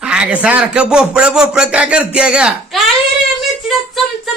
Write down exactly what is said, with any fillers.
अगं सारखं बोपळ बोपळ का करते का काय रे मिरचीचा चमचम